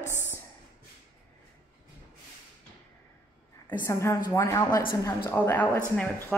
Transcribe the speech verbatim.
Sometimes one outlet, sometimes all the outlets, and they would plug